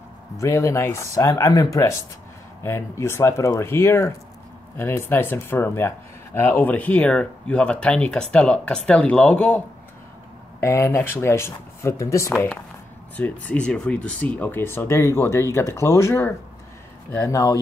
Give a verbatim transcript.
Really nice. I'm, I'm impressed. And you slap it over here, and it's nice and firm, yeah. Uh, over here, you have a tiny Castello, Castelli logo. And actually, I should flip them this way, so it's easier for you to see. Okay, so there you go. There you got the closure. Uh, now